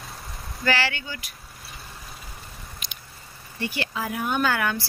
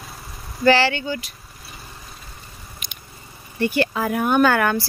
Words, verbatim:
Very good. देखिए आराम आराम से